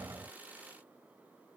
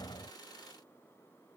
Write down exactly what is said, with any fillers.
(no speech)